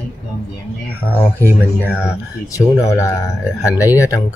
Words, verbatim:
Khi mình uh, xuống rồi là hành lý nó trong